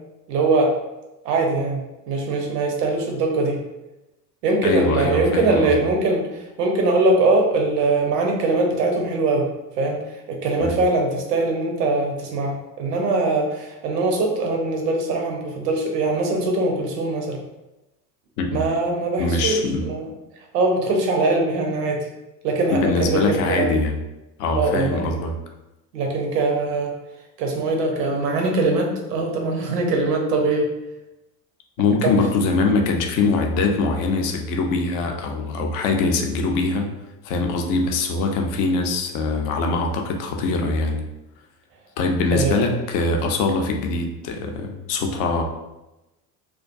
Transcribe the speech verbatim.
اللي هو عادي يعني مش مش ما يستاهلوش الضجة دي. يمكن ايوه ال- ايوه يمكن فاهم ال- قصدك. ممكن ممكن اقول لك اه ال- معاني الكلمات بتاعتهم حلوه قوي، فاهم؟ الكلمات فعلا تستاهل ان انت تسمعها، انما انما صوت، انا بالنسبه لي الصراحه ما بفضلش يعني مثلا صوت ام كلثوم مثلا، مم. ما ما مش بحسوش ما اه ما بتدخلش على قلبي يعني عادي. لكن لكن بالنسبة لك لكن عادي ك يعني. اه اه اه فاهم لكن قصدك. لكن ك كاسمه ايه ده، كمعاني كلمات اه طبعا معاني كلمات طبيعي. ممكن طب برضو زمان ما كانش فيه معدات معينة يسجلوا بيها أو أو حاجة يسجلوا بيها، فاهم قصدي؟ بس هو كان في ناس آه، على ما أعتقد خطيرة يعني. طيب بالنسبة آه، لك آه، أصالة في الجديد آه، صوتها